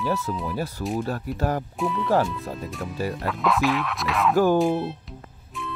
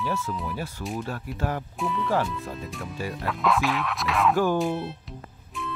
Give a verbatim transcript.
Semuanya sudah kita kumpulkan. Saatnya kita mencari air bersih. Let's go.